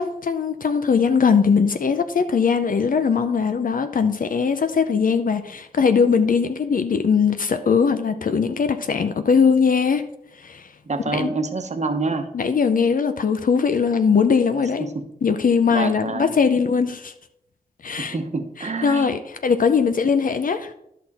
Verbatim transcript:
trong, trong thời gian gần thì mình sẽ sắp xếp thời gian, để rất là mong là lúc đó Cần sẽ sắp xếp thời gian và có thể đưa mình đi những cái địa điểm lịch sử hoặc là thử những cái đặc sản ở quê hương nha. Dạ vâng, Nãy, em sẽ rất sẵn lòng nha. nãy giờ nghe rất là thú, thú vị luôn, muốn đi lắm rồi đấy. Nhiều khi mai Vâng là bắt ạ. xe đi luôn. Rồi, vậy thì có gì mình sẽ liên hệ nhé.